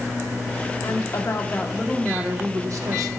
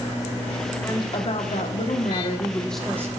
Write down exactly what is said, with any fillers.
And about that little matter we were discussing